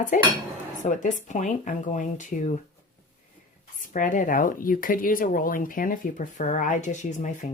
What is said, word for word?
That's it. So at this point, I'm going to spread it out. You could use a rolling pin if you prefer. I just use my finger.